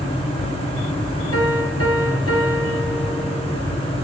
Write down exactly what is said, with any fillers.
(no speech)